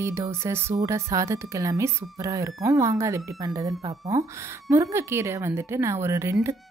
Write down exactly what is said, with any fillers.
தோசை சூடாக சாதத்துக்கு எல்லாமே சூப்பராக இருக்கும். வாங்க அது எப்படி பண்ணுறதுன்னு பார்ப்போம். முருங்கைக்கீரை வந்துட்டு நான் ஒரு ரெண்டு